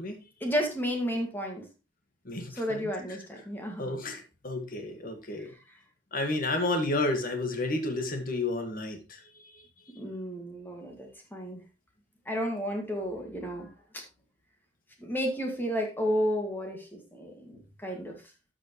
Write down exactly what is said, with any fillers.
Me? It just main main points Main so that you points. understand. Yeah. Oh, okay, okay. I mean, I'm all ears. I was ready to listen to you all night. Mm, no, no, that's fine. I don't want to, you know, make you feel like, oh, what is she saying? Kind of.